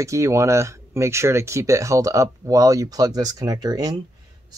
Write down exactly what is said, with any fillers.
You want to make sure to keep it held up while you plug this connector in.